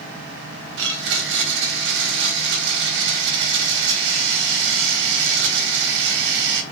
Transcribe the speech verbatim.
(no speech)